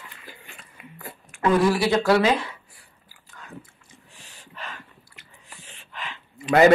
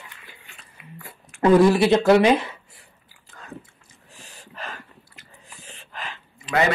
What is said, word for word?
और रील के चक्कर में